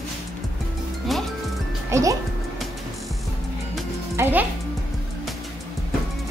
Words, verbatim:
Eh? Aiden? Aiden?